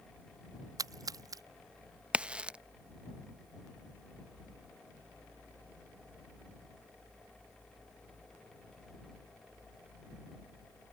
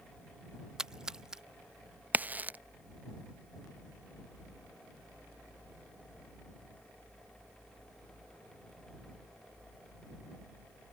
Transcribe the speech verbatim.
(no speech)